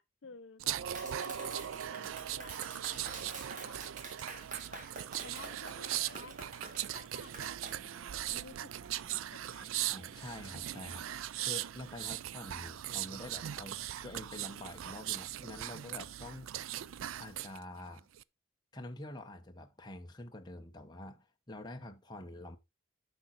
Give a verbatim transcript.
ใช่ครับใช่คือเราไปพักผ่อนเราไม่ได้แบบเอาตัวเองไปลำบากอีกรอบนึงงั้นเราก็แบบต้องอาจจะการท่องเที่ยวเราอาจจะแบบแพงขึ้นกว่าเดิมแต่ว่าเราได้พักผ่อนเรา